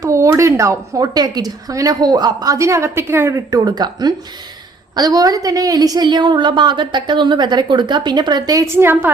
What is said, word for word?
പോട് ഉണ്ടാവും ഓട്ടയാക്കിയിട്ട് അങ്ങനെ ഹോ അതിനകത്തേക്ക് അങ്ങനെ ഇട്ട് കൊടുക്കുക. അതുപോലെ തന്നെ എലിശല്യങ്ങളുള്ള ഭാഗത്തൊക്കെ അതൊന്ന് വെതറി കൊടുക്കുക. പിന്നെ പ്രത്യേകിച്ച് ഞാൻ